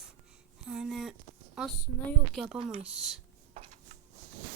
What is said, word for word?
Yani aslında yok, yapamayız.